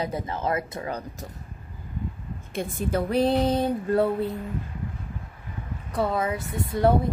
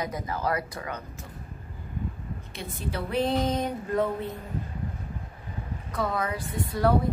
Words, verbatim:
Canada or Toronto. You can see the wind blowing, cars is blowing.